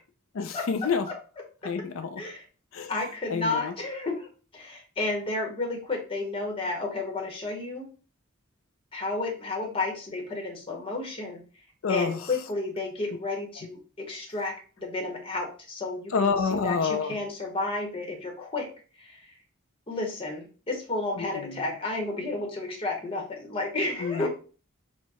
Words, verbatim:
I know. I know. I could I not. know. And they're really quick. They know that, okay, we're going to show you how it how it bites. So they put it in slow motion and Ugh. quickly they get ready to extract the venom out so you can see that you Oh. can survive it if you're quick. Listen, it's full on panic Mm-mm. attack. I ain't gonna be able to extract nothing. Like No.